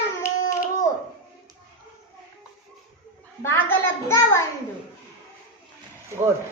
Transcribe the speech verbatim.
ಮೂರು ಭಾಗಲಬ್ಧ ಒಂದು. ಗುಡ್.